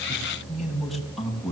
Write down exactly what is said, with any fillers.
Ingin bos aku